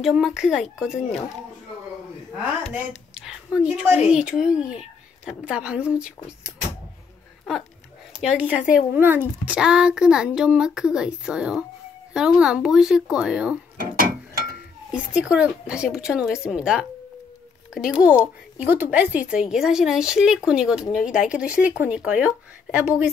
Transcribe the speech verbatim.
우리 엄마 크가 있거든요. 아, 네. 할머니 조용히 해, 조용히 해. 나, 나 방송 찍고 있어. 아, 여기 자세히 보면 이 작은 안전마크가 있어요. 여러분 안 보이실 거예요. 이 스티커를 다시 붙여놓겠습니다. 그리고 이것도 뺄 수 있어요. 이게 사실은 실리콘이거든요. 이 날개도 실리콘일걸요? 빼보겠습니다.